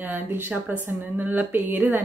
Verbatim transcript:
ദിൽഷ പ്രസന്ന എന്നുള്ള പേര് തന്നെ